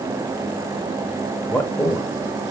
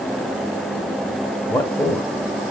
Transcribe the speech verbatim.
What for?